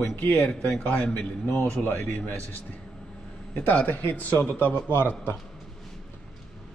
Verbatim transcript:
kierteen kahden millin nousulla ilmeisesti. Ja tää tehit, se on tota vartta.